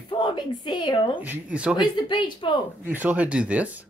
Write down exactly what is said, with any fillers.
Forming seal? You, you saw her, Where's the beach ball? You saw her do this?